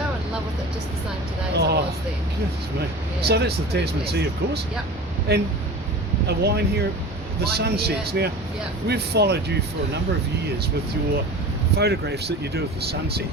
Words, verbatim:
I'm in love with it just the same today as oh, I was then. Goodness me. Yeah, so that's the Tasman Sea, of course. Yep. And a wine here, the wine sunsets. Here. Now, yep. We've followed you for a number of years with your photographs that you do of the sunset.